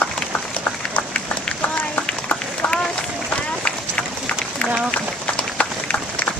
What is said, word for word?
Bye. Bye. No.